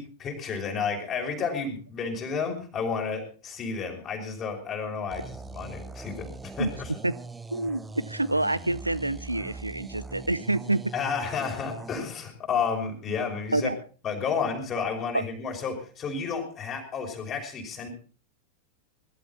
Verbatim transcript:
pictures, and like every time you mention them, I want to see them. I just don't. I don't know. I just want to see them. Well, I can send them to you. You just send them. um. Yeah. Maybe so. But go on. So I want to hear more. So so you don't have. Oh. So he actually sent